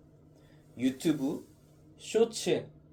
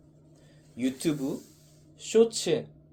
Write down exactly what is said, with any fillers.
유튜브 쇼츠